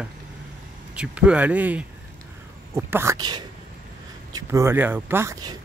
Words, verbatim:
tu peux aller au parc. Tu peux aller au parc